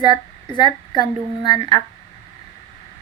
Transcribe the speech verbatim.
zat-zat kandungan ak